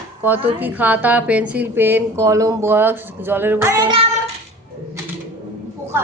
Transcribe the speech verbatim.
কত কি খাতা, পেন্সিল, পেন, কলম, বক্স, জলের বোতল।